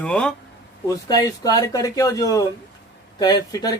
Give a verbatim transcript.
हो उसका स्क्वायर करके जो कैपेसिटर